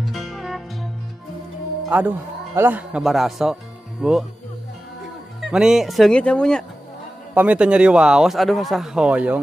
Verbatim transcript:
Aduh, alah ngabaraso, Bu. Mani seungit nya Bu nya. Pamit nyeri waos, aduh sah hoyong.